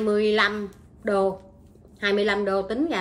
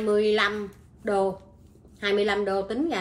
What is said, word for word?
mươi lăm đô, hai mươi lăm đô tính ra